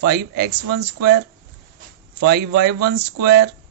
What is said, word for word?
five x one square, five y one square